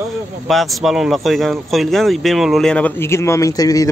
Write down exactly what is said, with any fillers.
bahs balonlar qo'ygan qo'yilgan, bemalol yana bir yigirma mingta yuriydi